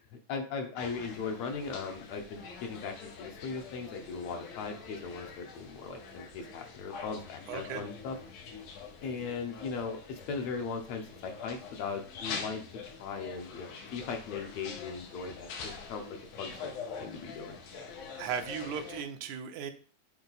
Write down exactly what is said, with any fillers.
I've I've I enjoy running, um, I've been getting back into the swing of things, I do a lot of five Ks, I wanna start doing more like ten Ks, half marathons, that kind of Okay. fun stuff, and, you know, it's been a very long time since I hiked, but I would like to try and, you know, see if I can engage and enjoy that, 'cause it sounds like a fun type of thing to be doing. Have you looked into a